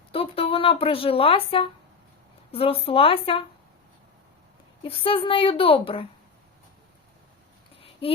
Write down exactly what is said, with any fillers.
Тобто вона прижилася, зрослася, і все з нею добре.